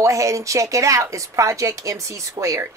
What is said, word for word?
Go ahead and check it out. It's Project M C Squared.